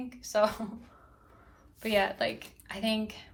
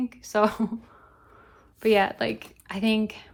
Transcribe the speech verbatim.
So, but yeah, like, I think